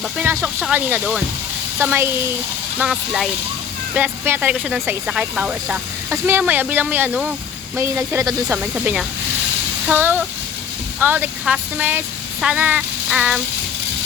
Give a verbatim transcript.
Pinasok siya kanina doon sa may mga slide. Pinas pinatry ko siya doon sa isa kahit bawal siya. Tapos maya maya bilang may ano, may nagsalita doon sa man, sabi niya, "Hello all the customers, sana um